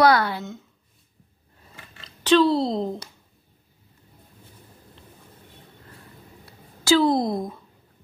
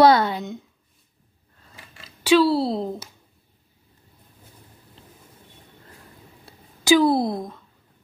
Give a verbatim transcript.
One, two, two.